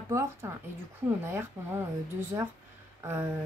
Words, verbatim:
porte et du coup on aère pendant euh, deux heures. Euh,